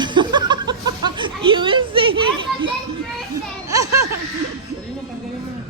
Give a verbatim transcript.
You will see.